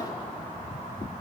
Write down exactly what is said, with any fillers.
(no speech)